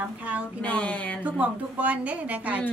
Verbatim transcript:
ตามข่าวพี่น้องทุกหม่องทุกบอนเด้นะคะ